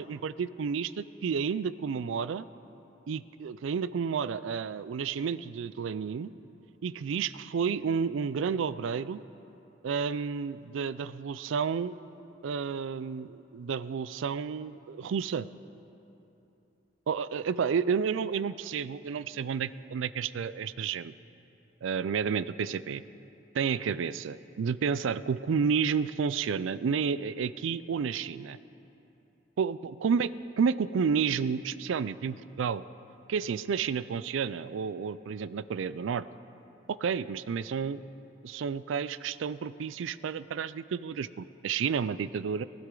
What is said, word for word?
um partido comunista que ainda comemora, e que, que ainda comemora uh, o nascimento de, de Lenin e que diz que foi um, um grande obreiro um, da, da Revolução um, da Revolução Russa. Oh, epá, eu, eu, não, eu não percebo, eu não percebo onde é que, onde é que esta, esta gente, uh, nomeadamente o P C P, tem a cabeça de pensar que o comunismo funciona nem aqui ou na China. Como é, como é que o comunismo, especialmente em Portugal, porque assim, se na China funciona, ou, ou por exemplo na Coreia do Norte, ok, mas também são, são locais que estão propícios para, para as ditaduras, porque a China é uma ditadura.